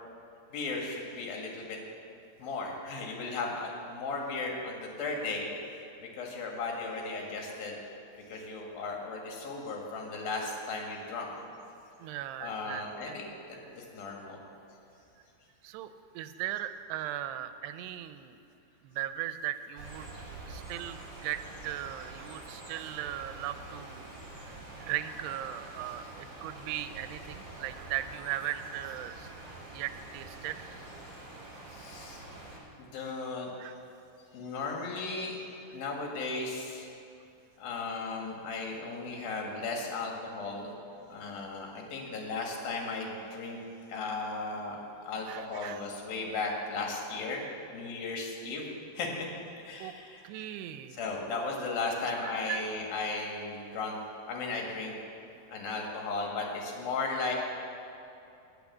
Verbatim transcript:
beer should be a little bit more. You will have more beer on the third day because your body already adjusted, because you are already sober from the last time you drank. Yeah, Uh, I exactly. think that is normal. So, is there uh, any beverage that you would still get, uh, you would still uh, love to drink? Uh, uh, it could be anything like that you haven't uh, s- yet tasted. The normally nowadays um, I only have less alcohol. Uh, I think the last time I drink uh, alcohol was way back last year, New Year's Eve. Okay. So that was the last time I I drunk. I mean I drink an alcohol, but it's more like